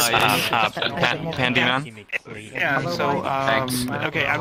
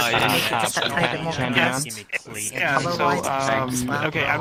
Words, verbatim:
Uh, uh, Candyman. Yeah. So um. Okay. I'm